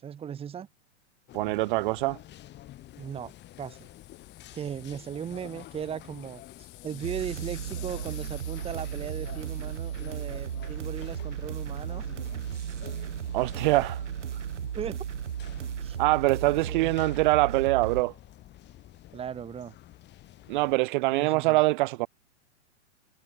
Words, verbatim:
¿Sabes cuál es esa? ¿Poner otra cosa? No, casi. Que me salió un meme que era como el pibe disléxico cuando se apunta a la pelea de cien humanos, no, de cien gorilas contra un humano. Hostia. Ah, pero estás describiendo entera la pelea, bro. Claro, bro. No, pero es que también hemos hablado del caso con...